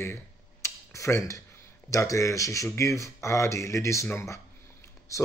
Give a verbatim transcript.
friend that uh, she should give her the lady's number.